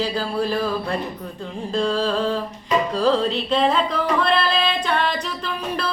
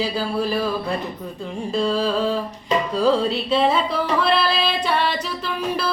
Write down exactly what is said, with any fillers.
జగములో బతుకుతుండో కోరికల కోరలే చాచుతుండో